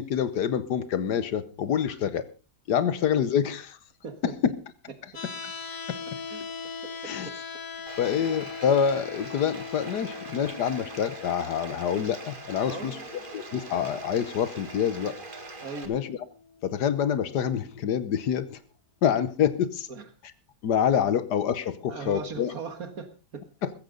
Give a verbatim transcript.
كده وتقريبًا فيهم كمّاشة وبيقول لي: "اشتغل." يا عم أشتغل إزاي ك فإيه، ف تمام، فماشي، ماشي يا عم أشتغل ه ه هاقول لأ، أنا عاوز فلوس آه. فلوس ع عيّل صغير في امتياز بقى، أيوه. ماشي يا عم. فتخيّل بقى أنا باشتغل بالإمكانيات ديّة مع ناس مع علي علُقّة وأشرف كُخّة أهو عشان وبتاع.